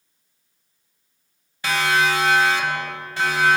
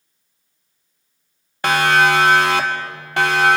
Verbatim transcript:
(no speech)